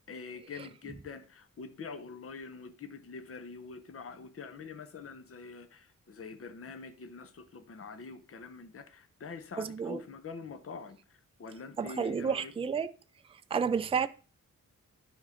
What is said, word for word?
جامد جدا، وتبيعه اونلاين وتجيب دليفري وتبع وتعملي مثلا زي زي برنامج الناس تطلب من عليه والكلام من ده. ده هيساعدك قوي مظبوط. في مجال المطاعم، ولا انت طب ايه ايه خليني احكي رأيك؟ لك، انا بالفعل